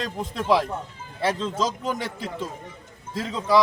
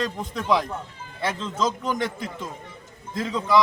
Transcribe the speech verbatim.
বুঝতে পাই একজন যোগ্য নেতৃত্ব দীর্ঘকাল